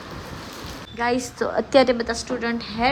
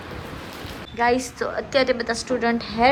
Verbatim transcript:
guys તો અત્યારે બધા સ્ટુડન્ટ હેર